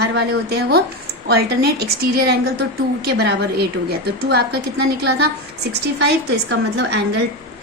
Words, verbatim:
बाहर वाले होते हैं वो ऑल्टरनेट एक्सटीरियर एंगल, तो टू के बराबर एट हो गया। तो टू आपका कितना निकला था सिक्सटी फाइव, तो इसका मतलब एंगल